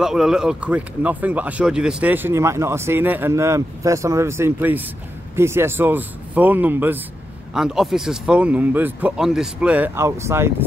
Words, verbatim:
That was a little quick nothing, but I showed you the station, you might not have seen it, and um, first time I've ever seen police P C S O's phone numbers and officers' phone numbers put on display outside